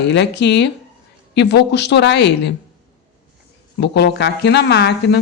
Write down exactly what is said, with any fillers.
ele aqui e vou costurar ele. Vou colocar aqui na máquina